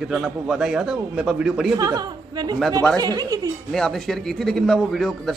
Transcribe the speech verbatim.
कितना आपको वादा याद है? वो मेरे पास वीडियो पड़ी है अभी तक। हाँ, मैं दोबारा नहीं, आपने शेयर की थी, लेकिन मैं वो वीडियो